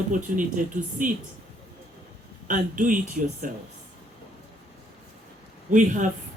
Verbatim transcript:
opportunity to sit and do it yourselves. We have